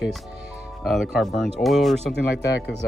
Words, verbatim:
case uh, the car burns oil or something like that, because